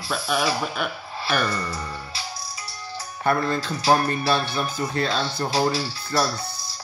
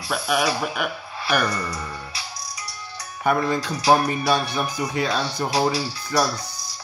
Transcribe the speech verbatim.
Haven't been confirmed me none, cause I'm still here, I'm still holding slugs.